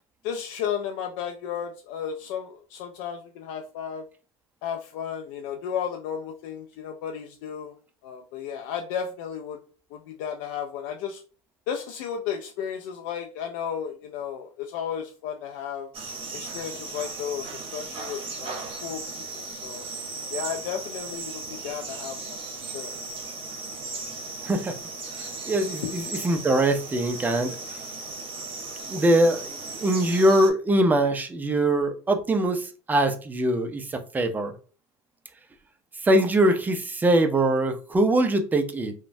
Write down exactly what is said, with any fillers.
Just chilling in my backyards. Uh, some sometimes we can high five, have fun, you know, do all the normal things you know buddies do. Uh, but yeah, I definitely would would be down to have one. I just just to see what the experience is like. I know you know it's always fun to have experiences like those, especially with uh, cool people. So yeah, I definitely would be down to have one for sure. Yes, it's, it's it's interesting, and the in your image, your Optimus asks you is a favor. Since you're his savior, who will you take it?